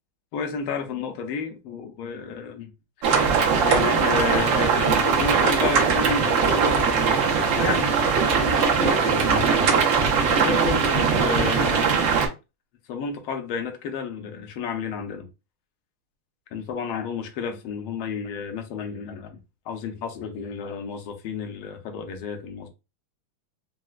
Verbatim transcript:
كويس انت عارف النقطة دي و... و... صممت قاعدة بيانات كده شو عاملين عندنا. كان طبعا عندهم مشكلة في ان هم ي... مثلا عاوزين حصر الموظفين اللي خدوا اجازات الموظف